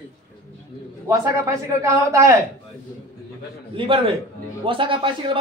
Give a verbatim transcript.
वसा का पार्टिकल कहाँ होता है? लीवर में। वसा का पार्टिकल